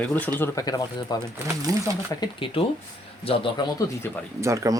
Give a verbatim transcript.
এগুলো ছোটো ছোটো প্যাকেট আমার কাছে পাবেন, এবং লুজ আমরা প্যাকেট কেটেও যা দরকার মতো দিতে পারি। দরকার